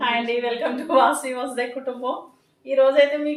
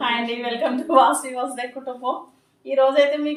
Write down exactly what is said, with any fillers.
Hi అండి, welcome to Vasavi వసుదే కుటుంబం. ఈ రోజైతే మీకు